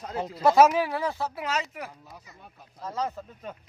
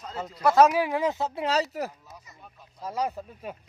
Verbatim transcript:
Pasangin na na sabdo nga ito. Sala sabdo to.